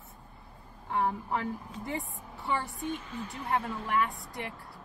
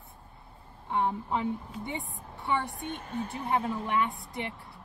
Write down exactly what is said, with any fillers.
Um, on this car seat, you do have an elastic